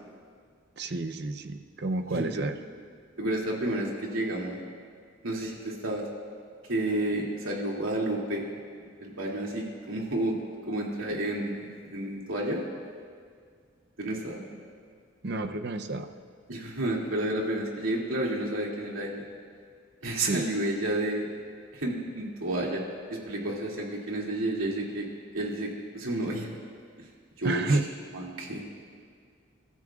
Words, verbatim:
Sí, sí, sí. ¿Cómo cuáles? A ver. ¿Recuerdas la primera vez que llegamos? No sé si tú estabas, que salió Guadalupe, el baño así, como, como entra en, en toalla. ¿Tú no estabas? No, creo que no estaba. Yo me acuerdo de la primera vez que llegué, claro, yo no sabía quién era ella. Salió ella de en toalla, explicó a Sebastián que quién es ella, y ella dice que él dice que es un novia. Yo, ¿qué?